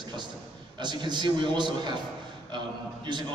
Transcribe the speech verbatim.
custom. As you can see, we also have um, using